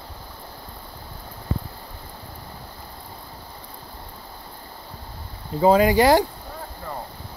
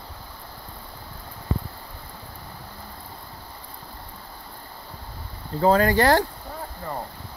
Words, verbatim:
You going in again? Fuck no.